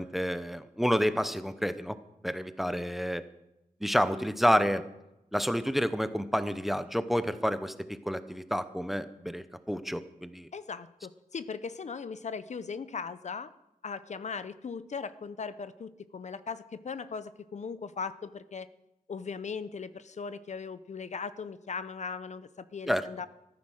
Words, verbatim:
Ehm, uno dei passi concreti, no, per evitare diciamo utilizzare la solitudine come compagno di viaggio, poi per fare queste piccole attività come bere il cappuccio, quindi s Esatto. Sì, perché se no io mi sarei chiusa in casa a chiamare tutti, a raccontare per tutti come la casa che poi è una cosa che comunque ho fatto perché ovviamente le persone che avevo più legato mi chiamavano per sapere se anda certo.